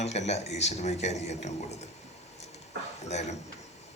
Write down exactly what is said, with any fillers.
ല്ല ഈ സിനിമയ്ക്കായിരിക്കും ഏറ്റവും കൂടുതൽ. എന്തായാലും